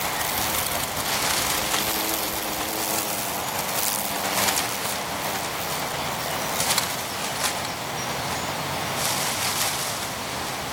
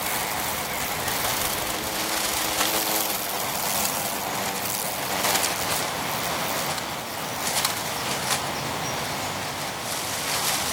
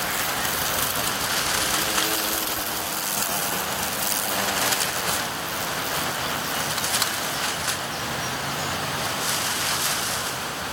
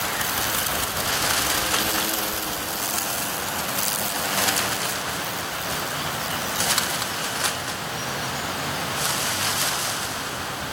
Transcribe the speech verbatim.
(no speech)